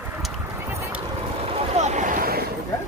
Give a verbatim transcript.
Okay.